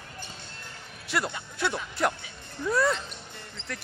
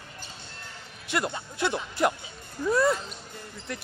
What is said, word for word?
シュートシュート来た。うー無敵。